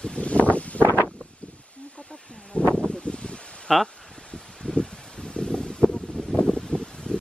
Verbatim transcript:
Hah?